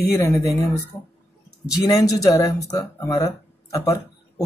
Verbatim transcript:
ही रहने देंगे हम इसको। जी नाइन जो जा रहा है उसका हमारा अपर